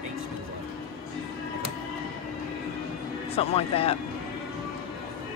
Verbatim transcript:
Something like that.